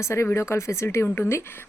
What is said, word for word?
సరే video call facility ఉంటుంది.